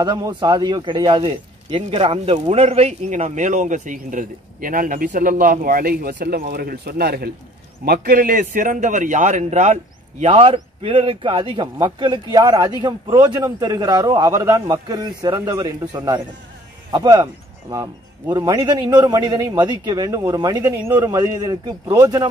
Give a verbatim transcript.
மதமோ சாதியோ கிடையாது என்கிற அந்த உணர்வை இங்கு நாம் மேலோங்க செய்கின்றது. ஏனால் நபி ஸல்லல்லாஹு அலைஹி வஸல்லம் அவர்கள் சொன்னார்கள், மக்களிலே சிறந்தவர் யார் என்றால் யார் பிறருக்கு அதிகம் மக்களுக்கு யார் அதிகம் பிரயோஜனம் தருகிறாரோ அவர்தான் மக்களில் சிறந்தவர் என்று சொன்னார்கள். அப்ப ஒரு மனிதன் இன்னொரு மனிதனை மதிக்க வேண்டும், ஒரு மனிதன் இன்னொரு மனிதனுக்கு பிரயோஜனம்